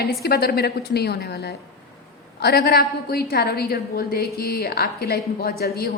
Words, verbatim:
And इसके बाद और मेरा कुछ नहीं होने वाला है। और अगर आपको कोई टारो रीडर बोल दे कि आपके लाइफ में बहुत जल्दी ये